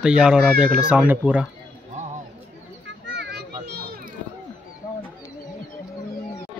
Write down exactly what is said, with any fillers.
तैयार हो रहा, देख लो सामने पूरा।